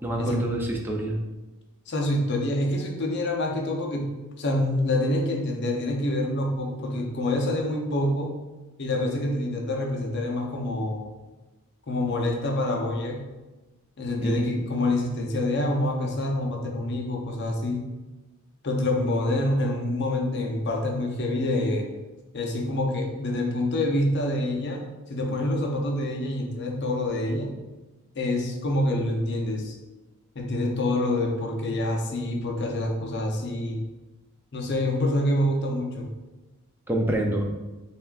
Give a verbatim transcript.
No me acuerdo de su historia. O sea, su historia, es que su historia era más que todo porque, o sea, la tienes que entender, tienes que verlo un poco, porque como ella sale muy poco y la persona que te intenta representar es más como, como molesta para Boyer, en el sentido de Sí. que como la insistencia de, ah, vamos a casar, vamos a tener un hijo, cosas así, pero te lo ponen en un momento, en partes muy heavy de, es decir, como que desde el punto de vista de ella, si te pones los zapatos de ella y entiendes todo lo de ella, es como que lo entiendes. Entiendes todo lo de por qué ella es así, por qué hace las cosas así. No sé, es un personaje que me gusta mucho. Comprendo.